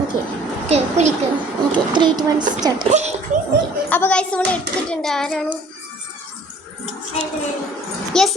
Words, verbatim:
Okay കുലിക്ക് okay three to one start. അപ്പോൾ guys നമ്മൾ എടുത്തിട്ടുണ്ട്. ആരാണ്? യെസ്